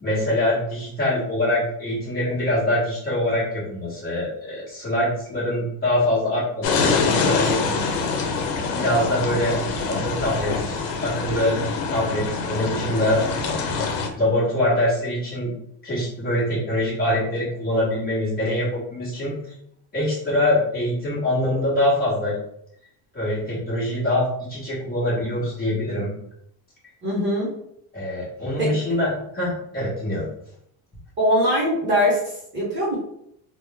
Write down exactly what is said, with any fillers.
Mesela dijital olarak eğitimlerin biraz daha dijital olarak yapılması, e, slaytların daha fazla artması, biraz da böyle akıllı tablet, akıllı tablet, onun dışında laboratuvar dersleri için çeşitli böyle teknolojik aletleri kullanabilmemiz, deney yapabilmemiz için ekstra eğitim anlamında daha fazla böyle teknolojiyi daha iç içe kullanabiliyoruz diyebilirim. Hı hı. Ee, onun Peki. dışında, heh, evet dinliyorum. Online ders yapıyor